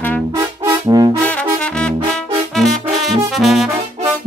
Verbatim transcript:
(no speech)